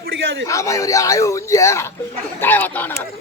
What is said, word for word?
பிடிக்காது. ஆமா இவரு ஆயு உஞ்சி தாய் வத்தானா